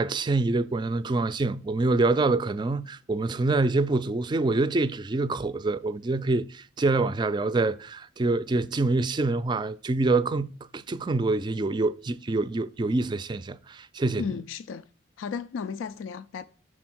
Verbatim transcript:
迁移的过程当中的重要性，我们又聊到了可能我们存在的一些不足，所以我觉得这只是一个口子，我们觉得可以接下来往下聊，在这个这个进入一个新文化，就遇到了更就更多的一些有有有有有有意思的现象。谢谢你。嗯，是的，好的，那我们下次聊，拜拜。